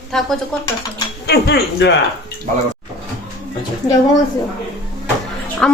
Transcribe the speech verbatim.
থাকো যে করতেছ না ভালো করে যাও